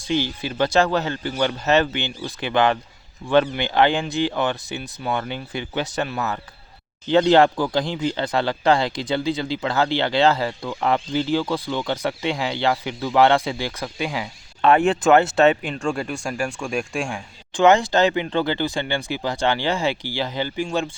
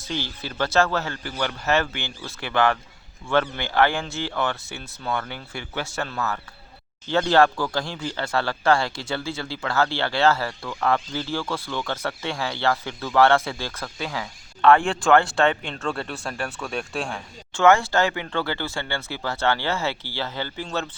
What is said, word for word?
सी, फिर बचा हुआ हेल्पिंग वर्ब हैव बीन, उसके बाद वर्ब में आईएनजी और सिंस मॉर्निंग, फिर क्वेश्चन मार्क। यदि आपको कहीं भी ऐसा लगता है कि जल्दी जल्दी पढ़ा दिया गया है तो आप वीडियो को स्लो कर सकते हैं या फिर दोबारा से देख सकते हैं। आइए चॉइस टाइप इंट्रोगेटिव सेंटेंस को देखते हैं। चॉइस टाइप इंट्रोगेटिव सेंटेंस की पहचान यह है कि यह हेल्पिंग वर्ब